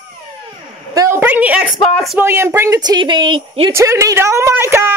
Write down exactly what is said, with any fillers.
Bill, bring the Xbox, William, bring the T V. You two need, oh my God!